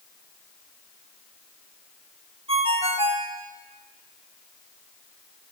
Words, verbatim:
(no speech)